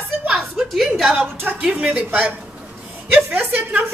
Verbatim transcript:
Sikwazi ukuthi indaba kuthiwa give me the Bible. If verse